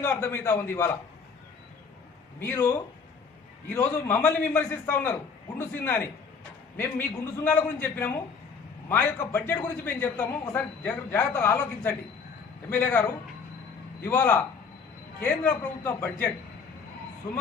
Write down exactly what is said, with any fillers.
అర్థమవుతా ఉంది. ఇవాళ మీరు ఈరోజు మమ్మల్ని విమర్శిస్తూ ఉన్నారు గుండు సున్నా అని. మేము మీ గుండు సున్నాల గురించి చెప్పినాము, మా యొక్క బడ్జెట్ గురించి మేము చెప్తాము. ఒకసారి జాగ్రత్తగా ఆలోచించండి ఎమ్మెల్యే గారు. ఇవాళ కేంద్ర ప్రభుత్వ బడ్జెట్